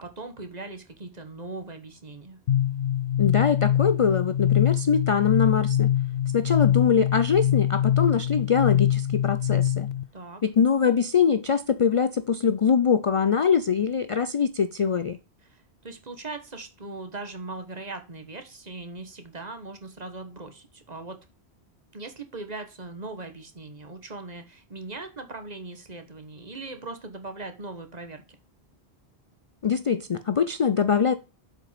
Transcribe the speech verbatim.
потом появлялись какие-то новые объяснения. Да, и такое было, вот, например, с метаном на Марсе. Сначала думали о жизни, а потом нашли геологические процессы. Так. Ведь новые объяснения часто появляются после глубокого анализа или развития теории. То есть получается, что даже маловероятные версии не всегда можно сразу отбросить. А вот если появляются новые объяснения, ученые меняют направление исследований или просто добавляют новые проверки? Действительно, обычно добавляют